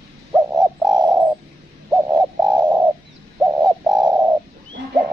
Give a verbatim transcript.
(no speech)